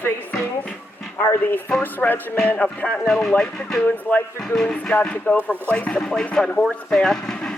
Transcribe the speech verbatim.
facings are the first Regiment of Continental Light Dragoons. Light Dragoons got to go from place to place on horseback